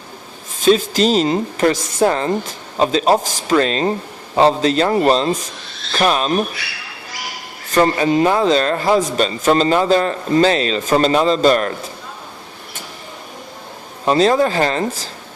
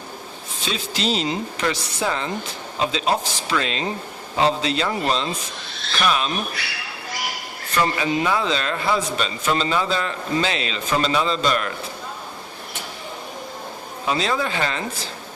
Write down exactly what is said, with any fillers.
fifteen percent of the offspring of the young ones come from another husband, from another male, from another bird. On the other hand,